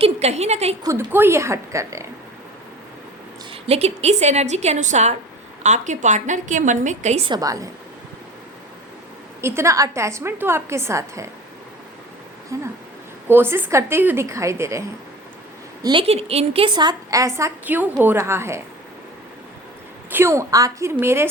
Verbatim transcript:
लेकिन कहीं ना कहीं खुद को ये हर्ट कर रहे हैं। लेकिन इस एनर्जी के अनुसार आपके पार्टनर के मन में कई सवाल हैं। इतना अटैचमेंट तो आपके साथ है है ना, कोशिश करते हुए दिखाई दे रहे हैं, लेकिन इनके साथ ऐसा क्यों हो रहा है? क्यों? आखिर मेरे